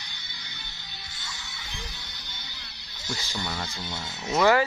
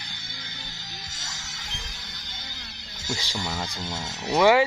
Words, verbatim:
Wih, semangat semua. Wah.